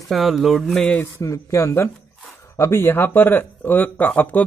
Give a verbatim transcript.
Load में है इसके अंदर। अभी यहाँ पर आपको